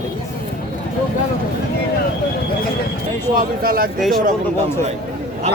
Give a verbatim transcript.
তেইশশো বলছে।